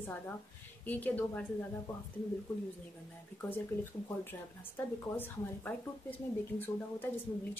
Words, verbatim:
ज़्यादा एक या दो बार से ज़्यादा आपको हफ्ते में बिल्कुल यूज़ नहीं करना है, बिकॉज आपके लिप्स को बहुत ड्राई बना सकता है। बिकॉज हमारे पास टूथपेस्ट में बेकिंग सोडा होता है जिसमें ब्लीच